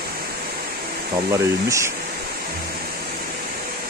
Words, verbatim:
Dallar eğilmiş.